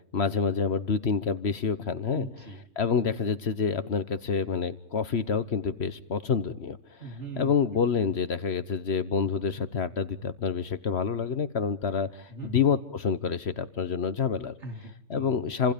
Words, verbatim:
মাঝে, মাঝে আবার দুই তিন কাপ বেশিও খান, হ্যাঁ? জি। এবং দেখা যাচ্ছে যে আপনার কাছে মানে কফিটাও কিন্তু বেশ পছন্দনীয়। হুম, এবং বললেন যে দেখা গেছে যে বন্ধুদের সাথে আড্ডা দিতে আপনার বেশি একটা ভালো লাগে না। কারণ তারা হুম, দ্বিমত পোষণ করে সেটা আপনার জন্য ঝামেলার। জি। এবং সাম